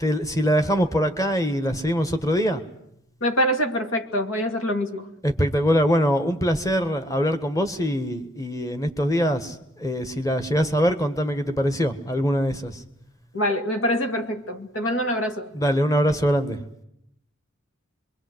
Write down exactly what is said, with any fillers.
Te, si la dejamos por acá y la seguimos otro día. Me parece perfecto, voy a hacer lo mismo. Espectacular. Bueno, un placer hablar con vos y, y en estos días, eh, si la llegás a ver, contame qué te pareció, alguna de esas. Vale, me parece perfecto. Te mando un abrazo. Dale, un abrazo grande.